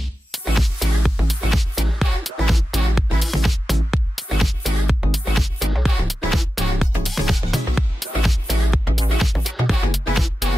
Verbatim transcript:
(no speech)